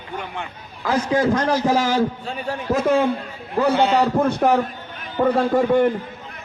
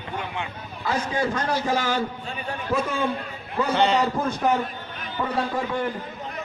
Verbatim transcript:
আজকের ফাইনাল খেলার প্রথম গোলদাতার পুরস্কার প্রদান করবেন